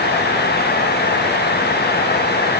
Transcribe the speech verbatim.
(no speech)